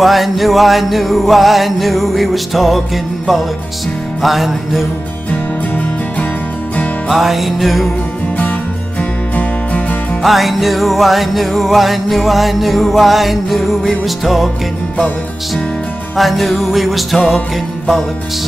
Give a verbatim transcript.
I knew, I knew, I knew he was talking bollocks. I knew, I knew, I knew, I knew, I knew, I knew, I knew he was talking bollocks. I knew he was talking bollocks.